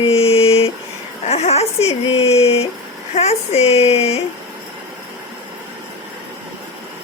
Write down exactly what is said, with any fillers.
রে হাসে রে হাসে।